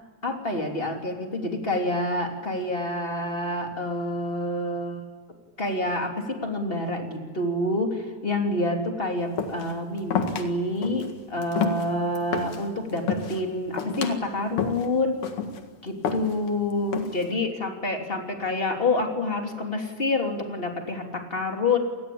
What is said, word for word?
apa ya di alkemi itu jadi kayak kayak eh, kayak apa sih pengembara gitu yang dia tuh kayak uh, mimpi uh, untuk dapetin apa sih harta karun gitu. Jadi sampai sampai kayak oh aku harus ke Mesir untuk mendapati harta karun.